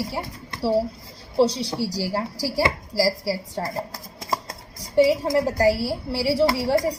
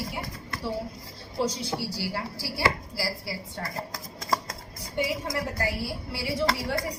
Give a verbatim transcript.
ठीक है, तो कोशिश कीजिएगा। ठीक है, लेट्स गेट स्टार्टेड। स्पिरिट हमें बताइए, मेरे जो व्यूवर्स इस